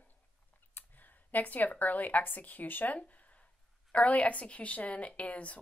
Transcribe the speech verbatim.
Next, you have early execution. Early execution is